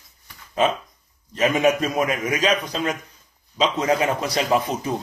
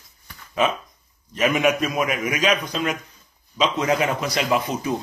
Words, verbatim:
Hein? Yamena pe mo regarde pour ça bako na kana conseil ba photo